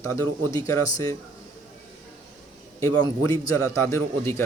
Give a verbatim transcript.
তাদেরও অধিকার আছে এবং গরিব যারা তাদেরও অধিকার